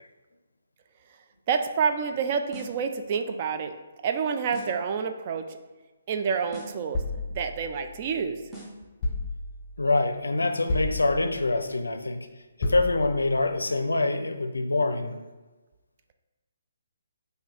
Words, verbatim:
That's probably the healthiest way to think about it. Everyone has their own approach and their own tools that they like to use. Right, and that's what makes art interesting, I think. If everyone made art the same way, it would be boring.